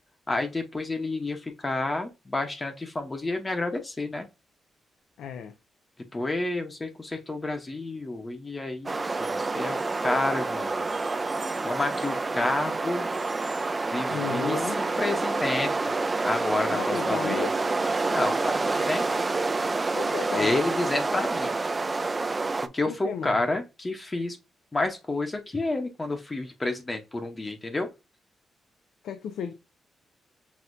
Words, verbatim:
Aí depois ele iria ficar bastante famoso e ia me agradecer, né? É. Tipo, ei, você consertou o Brasil, e é isso, você é o cara, João. Toma aqui o cargo de Uhum. vice-presidente agora na próxima vez. Não, tá entendendo? Ele dizendo pra mim. Porque eu fui o Confirmado. cara que fiz mais coisa que ele quando eu fui presidente por um dia, entendeu? O que é que tu fez?